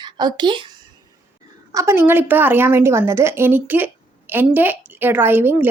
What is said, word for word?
Okay. അപ്പോൾ നിങ്ങളിപ്പോൾ അറിയാൻ വേണ്ടി വന്നത് എനിക്ക് എൻ്റെ ഡ്രൈവിംഗ്